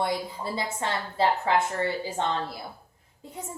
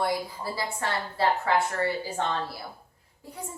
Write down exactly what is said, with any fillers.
the next time that pressure is on you. Because